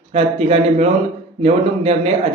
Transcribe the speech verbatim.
या तिघांनी मिळून निवडणूक निर्णय